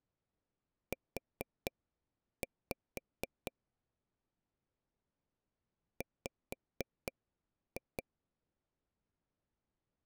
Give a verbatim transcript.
(no speech)